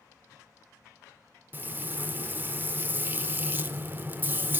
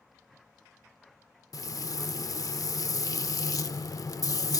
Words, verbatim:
(no speech)